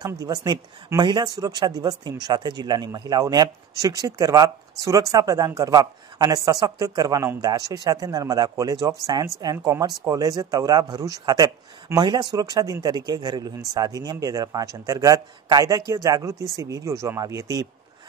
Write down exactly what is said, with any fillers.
પ્રથમ દિવસની મહિલા સુરક્ષા દિવસ થીમ સાથે જિલ્લાની મહિલાઓને શિક્ષિત કરવા, સુરક્ષા પ્રદાન કરવા અને સશક્ત કરવાના ઉમદા આશય સાથે Narmada college of science and commerce college Tavra Bharuch ખાતે મહિલા સુરક્ષા દિન તરીકે ઘરેલુ હિંસા અધિનિયમ બે હજાર પાંચ અંતર્ગત કાયદાકીય જાગૃતિ શિબિર યોજવામાં આવી હતી।